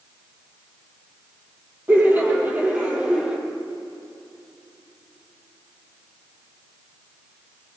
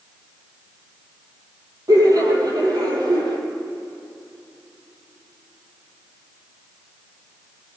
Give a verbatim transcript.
(no speech)